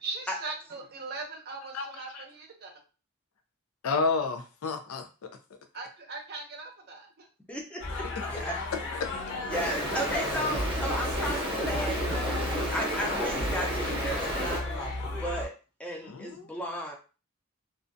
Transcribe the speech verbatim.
She slept eleven hours after he done. Oh. I, I can't get up for that. yeah. yeah. Okay, so, so I'm trying to say, I, I really got to hear it, but, and it's blonde.